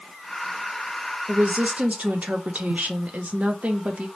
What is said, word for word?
The resistance to interpretation is nothing but the